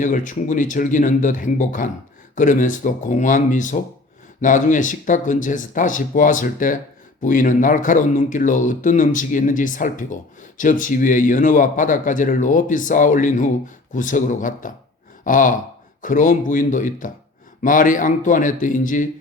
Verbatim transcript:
저녁을 충분히 즐기는 듯 행복한, 그러면서도 공허한 미소. 나중에 식탁 근처에서 다시 보았을 때 부인은 날카로운 눈길로 어떤 음식이 있는지 살피고 접시 위에 연어와 바닷가재를 높이 쌓아 올린 후 구석으로 갔다. 아, 그런 부인도 있다. 마리 앙뚜아네트인지